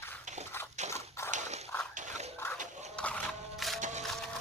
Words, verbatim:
(no speech)